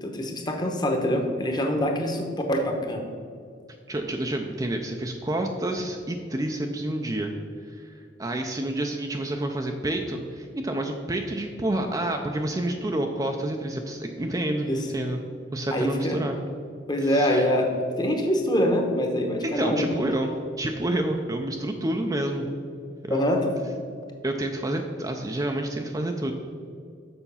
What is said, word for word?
Seu tríceps tá cansado, entendeu? Ele já não dá aquele suporte bacana. Deixa, deixa, deixa eu entender, você fez costas e tríceps em um dia. Aí se no dia seguinte você for fazer peito, então, mas o peito de porra, ah, porque você misturou costas e tríceps. Entendo, Isso. entendo. O certo é não misturar. Pois é, aí é... tem gente que mistura, né? Mas aí vai de Então, tipo eu, tipo eu, eu misturo tudo mesmo. Eu, uhum. eu tento fazer, geralmente tento fazer tudo.